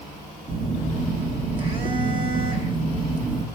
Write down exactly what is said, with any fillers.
(no speech)